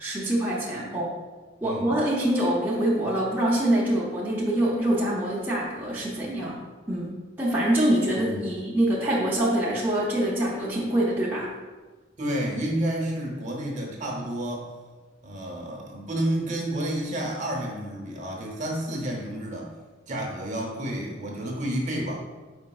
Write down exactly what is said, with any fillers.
十几块钱哦，我我也挺久没回国了，不知道现在这个国内这个肉肉夹馍的价格是怎样。嗯，但反正就你觉得以那个泰国消费来说，这个价格挺贵的，对吧？对，应该是国内的差不多，呃，不能跟国内一线二线城市比啊，就三四线城市的价格要贵，我觉得贵一倍吧。